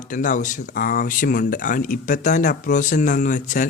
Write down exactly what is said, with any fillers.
മാറ്റേണ്ട ആവശ്യം ആവശ്യമുണ്ട്. അവൻ ഇപ്പോഴത്തെ അവൻ്റെ അപ്രോച്ച് എന്താണെന്ന് വെച്ചാൽ